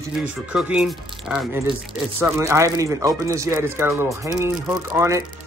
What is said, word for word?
You can use for cooking. Um, it is, it's something, I haven't even opened this yet. It's got a little hanging hook on it.